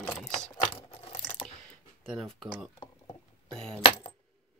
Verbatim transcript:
Nice. Then I've got um,